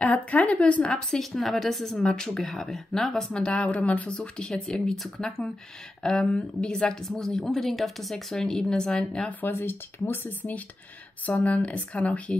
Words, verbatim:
Er hat keine bösen Absichten, aber das ist ein Macho-Gehabe, ne? Was man da, oder man versucht dich jetzt irgendwie zu knacken. Ähm, wie gesagt, es muss nicht unbedingt auf der sexuellen Ebene sein, ja, Vorsicht, muss es nicht, sondern es kann auch hier